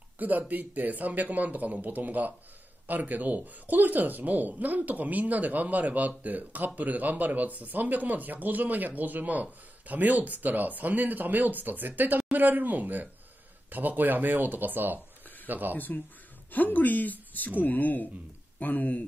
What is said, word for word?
下っていってさんびゃくまんとかのボトムがあるけど、この人たちもなんとかみんなで頑張ればって、カップルで頑張ればってさんびゃくまんでひゃくごじゅうまんひゃくごじゅうまん貯めようっつったら、さんねんで貯めようっつったら絶対貯められるもんね。タバコやめようとかさ、なんかそのハングリー志向の、うんうん、あの